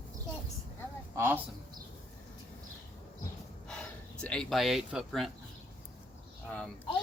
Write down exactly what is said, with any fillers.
Six. Awesome. It's an eight by eight footprint. Um,